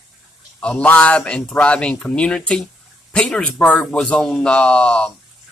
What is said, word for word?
alive and thriving community. Petersburg was on uh,